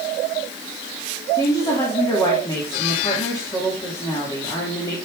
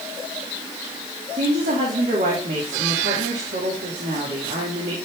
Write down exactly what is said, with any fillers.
Changes a husband or wife makes in the partner's total personality are in the